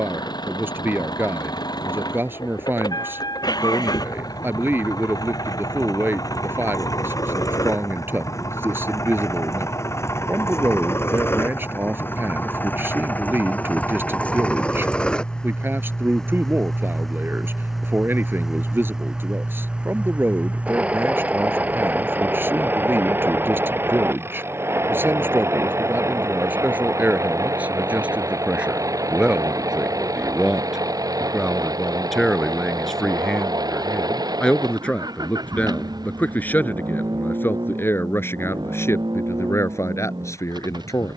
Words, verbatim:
that was to be our guide was of gossamer fineness, though anyway, I believe it would have lifted the full weight of the five of us, so strong and tough was this invisible metal. From the road there branched off a path which seemed to lead to a distant village. We passed through two more cloud layers before anything was visible to us. From the road there branched off a path which seemed to lead to a distant village. With some struggles, we got into our special air helmets and adjusted the pressure. "Well, little thing, what do you want?" he growled involuntarily, laying his free hand on her head. I opened the trap and looked down, but quickly shut it again when I felt the air rushing out of the ship into the rarefied atmosphere in a torrent.